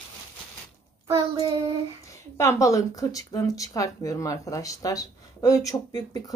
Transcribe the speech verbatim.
Balığı. Ben balığın kılçıklarını çıkartmıyorum arkadaşlar. Öyle çok büyük bir